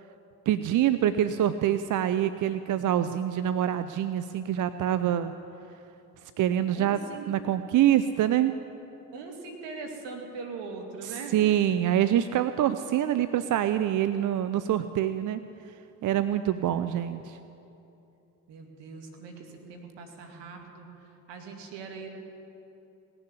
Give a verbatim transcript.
pedindo para aquele sorteio sair, aquele casalzinho de namoradinho, assim, que já estava querendo já na conquista, né? Um se interessando pelo outro, né? Sim, aí a gente ficava torcendo ali para saírem ele no, no sorteio, né? Era muito bom, gente. Meu Deus, como é que esse tempo passa rápido. A gente era